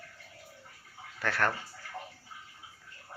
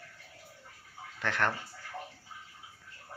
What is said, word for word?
นะครับ